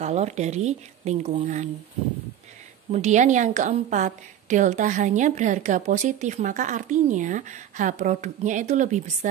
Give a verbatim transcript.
kalor dari lingkungan. Kemudian yang keempat, delta H-nya berharga positif, maka artinya H produknya itu lebih besar